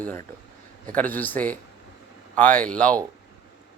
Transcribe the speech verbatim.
అన్నట్టు. ఎక్కడ చూస్తే ఐ లవ్